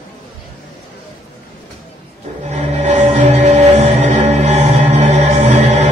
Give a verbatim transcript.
(no speech)